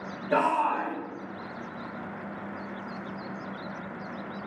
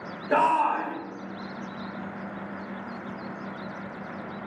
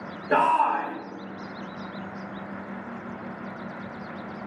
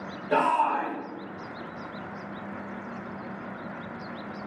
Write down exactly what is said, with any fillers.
Die!